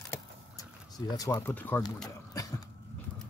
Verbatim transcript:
See, that's why I put the cardboard down.